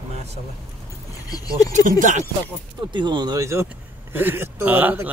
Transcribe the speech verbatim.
माशाल्लाह कस्तो दाँत त कस्तो तिखो हुँदो रहेछ हौ यस्तो